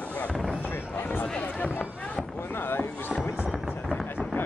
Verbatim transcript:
Well, no, it was coincidence.